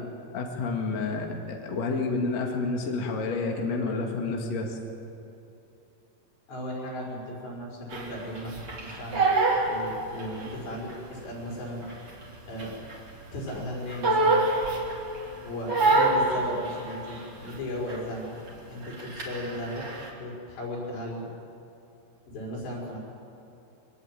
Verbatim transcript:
أفهم آه، وهل يجب إن أنا أفهم الناس اللي حواليا كمان ولا أفهم نفسي بس؟ أول حاجة عشان تفهم نفسك ابدأ بإنك تفهمك، و- وتسأل تسأل مثلا، آه، تسأل هل إيه مثلا، هو إيه السبب أصلا عشان النتيجة هو الزعل. أنت تكتب السبب ده وتحاول تعالجه، زي مثلا